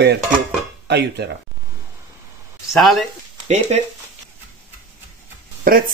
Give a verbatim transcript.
coperchio aiuterà. Sale, pepe, prezzemolo.